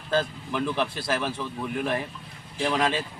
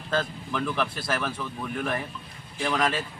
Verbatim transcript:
आता बंडू कापसे साहेबांसोबत बोललेलो आहे. ते म्हणाले